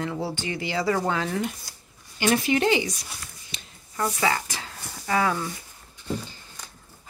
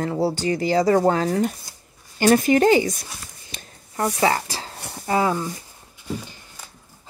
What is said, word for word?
And we'll do the other one in a few days. How's that? Um,